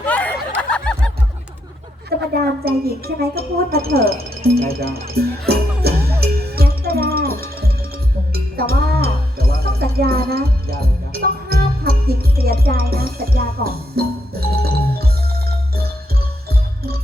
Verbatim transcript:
จะมาดามใจหญิงใช่ไหมก็พูดมาเถอะได้จ้างั้นก็ได้แต่ว่าต้องสัญญานะต้องห้ามทำหญิงเสียใจนะสัญญาก่อน